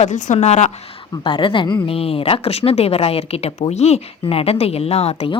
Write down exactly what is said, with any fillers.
பதில் சொன்னாரா. பரதன் நேராக கிருஷ்ணதேவராயர்கிட்ட போய் நடந்த எல்லாத்தையும்